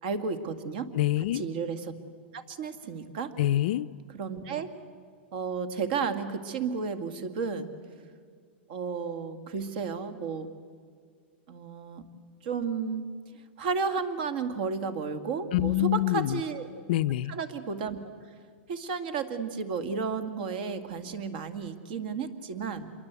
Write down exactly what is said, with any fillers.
알고 있거든요. 네. 같이 일을 했었거나 친했으니까. 네. 그런데 어 제가 아는 그 친구의 모습은 어 글쎄요. 뭐 어 좀 화려함과는 거리가 멀고 뭐 음. 소박하지 네네. 소박하다기보다 뭐 패션이라든지 뭐 이런 거에 관심이 많이 있기는 했지만